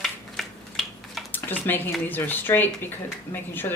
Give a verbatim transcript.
Just making these are straight, because making sure